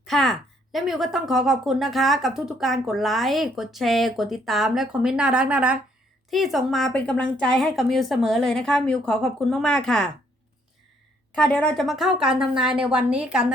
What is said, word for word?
ค่ะและมิวก็ต้องขอขอบคุณนะคะกับทุกๆการกดไลค์กดแชร์กดติดตามและคอมเมนต์น่ารักน่ารักที่ส่งมาเป็นกำลังใจให้กับมิวเสมอเลยนะคะมิวขอขอบคุณมากๆค่ะค่ะเดี๋ยวเราจะมาเข้าการทำนายในวันนี้กัน